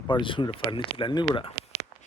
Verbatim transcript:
పడుచుకునే ఫర్నిచర్లు అన్నీ కూడా